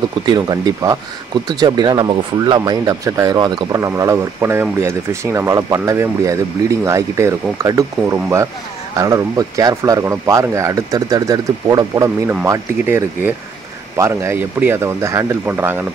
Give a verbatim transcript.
குத்திடும் கண்டிப்பாக. குத்துச்சு அப்படின்னா நமக்கு ஃபுல்லாக மைண்ட் அப்செட் ஆயிரும். அதுக்கப்புறம் நம்மளால் ஒர்க் பண்ணவே முடியாது, ஃபிஷிங் நம்மளால் பண்ணவே முடியாது, ப்ளீடிங் ஆகிக்கிட்டே இருக்கும், கடுக்கும் ரொம்ப. அதனால் ரொம்ப கேர்ஃபுல்லாக இருக்கணும். பாருங்கள் அடுத்தடுத்து அடுத்தடுத்து போட போட மீன் மாட்டிக்கிட்டே இருக்குது. பாருங்கள் எப்படி அதை வந்து ஹேண்டில் பண்ணுறாங்கன்னு